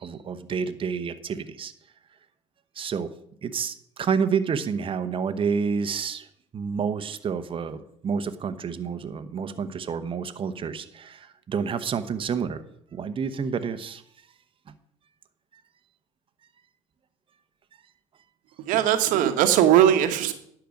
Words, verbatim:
of, of day-to-day activities. So it's kind of interesting how nowadays most of uh, most of countries, most uh, most countries or most cultures don't have something similar. Why do you think that is? Yeah, that's a that's a really interesting